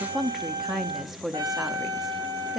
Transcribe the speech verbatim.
perfunctory kindness for their salaries.